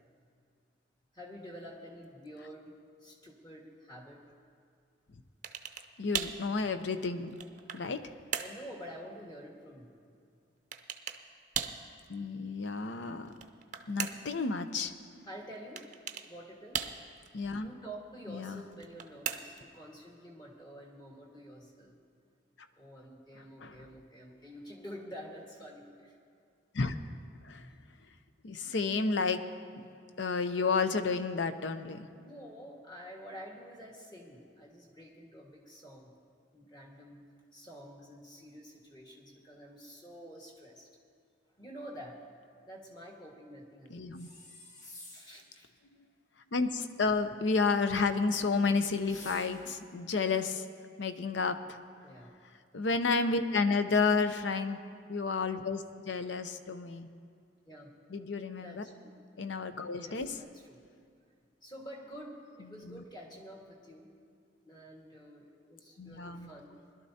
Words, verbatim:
Have you developed any weird, stupid habit? You know everything, right? I know, but I want to hear it from you. Yeah, nothing much. I'll tell you what it is. Yeah, You talk to yeah. yourself when you're nervous. You constantly mutter and murmur to yourself. Oh, I'm okay, I'm okay, I'm okay, I'm okay. You keep doing that. That's funny. Same like uh, you also doing that only. No, I what I do is I sing. I just break into a big song in random songs in serious situations because I'm so stressed. You know that. That's my coping mechanism. Yeah. And uh, we are having so many silly fights, jealous, making up. Yeah. When I'm with another friend, you are always jealous to me. Yeah. Did you remember That's true. in our college Yes, that's days? true. So, but good. It was good catching up with you, and uh, it was really Yeah. fun.